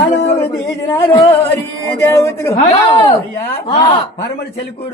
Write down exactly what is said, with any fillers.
పరమడు Chelukur